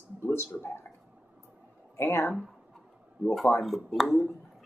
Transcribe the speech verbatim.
blister pack. And you will find the blue